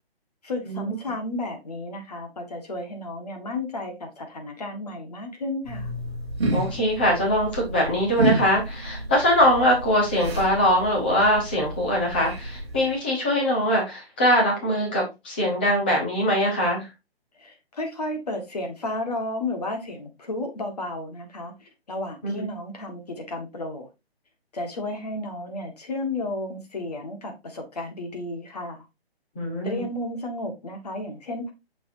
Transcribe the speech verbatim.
ฝึกอืซ้ำๆมแบบนี้นะคะก็จะช่วยให้น้องเนี่ยมั่นใจกับสถานการณ์ใหม่มากขึ้นค่ะ โอเคค่ะจะลองฝึกแบบนี้ดูนะคะแล้วถ้าน้องอะกลัวเสียงฟ้าร้องหรือว่าเสียงพลุอะนะคะมีวิธีช่วยให้น้องอะกล้ารับมือกับเสียงดังแบบนี้ไหมอะคะค่อยๆเปิดเสียงฟ้าร้องหรือว่าเสียงพลุเบาๆนะคะระหว่างอืมที่น้องทำกิจกรรมโปรดจะช่วยให้น้องเนี่ยเชื่อมโยงเสียงกับประสบการณ์ดีๆค่ะอืเตรียมมมุมสงบนะคะอย่างเช่น